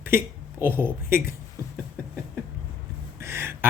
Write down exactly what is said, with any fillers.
พริกโอ้โหพริก